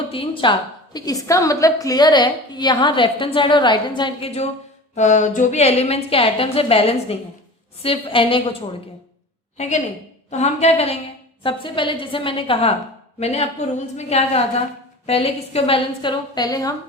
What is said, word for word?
तीन चार। तो इसका मतलब क्लियर है कि यहाँ लेफ्ट हैंड साइड और राइट हैंड साइड के जो जो भी एलिमेंट्स के एटम्स है बैलेंस नहीं है, सिर्फ एन ए को छोड़ के, है कि नहीं। तो हम क्या करेंगे, सबसे पहले जैसे मैंने कहा, मैंने आपको रूल्स में क्या कहा था, पहले किसको बैलेंस करो, पहले हम